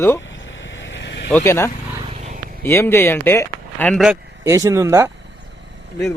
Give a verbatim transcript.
ఓకేనా? ఏం చేయంటే హ్యాండ్ బ్రేక్ వేసింది ఉందా లేదు